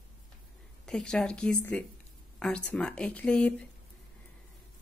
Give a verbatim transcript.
Tekrar gizli artıma ekleyip